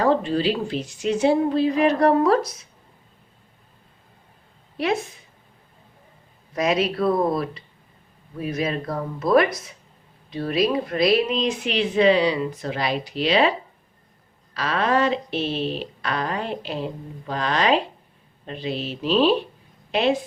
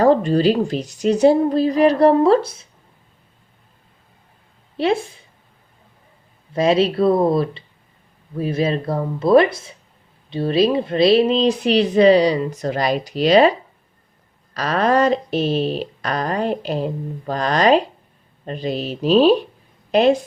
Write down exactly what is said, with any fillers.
Now, during which season we wear gumboots? Yes? Very good. We wear gumboots during rainy season. So, write here R A I N Y, rainy, S